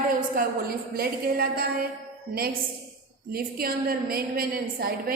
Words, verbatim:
है उसका वो लीफ ब्लेड कहलाता है। नेक्स्ट लीफ के अंदर main vein and side when